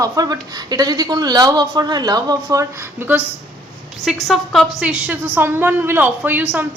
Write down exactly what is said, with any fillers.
offer, but এটা যদি কোনো লাভ অফার হয়, লাভ offer, because six of cups এসছে, তো someone will offer you something